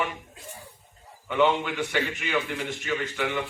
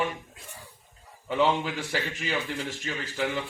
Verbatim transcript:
along with the Secretary of the Ministry of External Affairs.